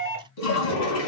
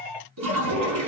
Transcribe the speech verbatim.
(no speech)